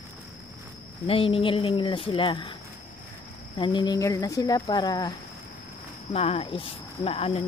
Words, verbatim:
naniningil-ningil na sila. Naniningil na sila para ma is maano